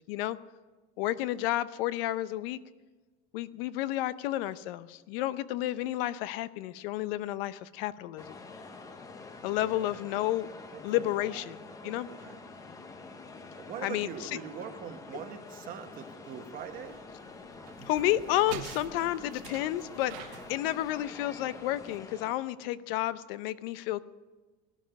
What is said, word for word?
You know, working a job forty hours a week, we, we really are killing ourselves. You don't get to live any life of happiness. You're only living a life of capitalism, a level of no liberation, you know? What I about mean, you? Do see, you work from Monday to Sun to, to Friday? who me? Um, sometimes it depends, but it never really feels like working because I only take jobs that make me feel